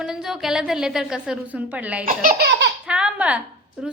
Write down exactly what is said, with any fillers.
म्हणून झोक्याला धरले तर कसं रुसून पडलाय तर थांब